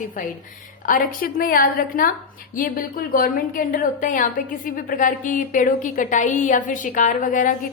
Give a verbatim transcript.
Classified. आरक्षित में याद रखना ये बिल्कुल गवर्नमेंट के अंडर होता है। यहाँ पे किसी भी प्रकार की पेड़ों की कटाई या फिर शिकार वगैरह की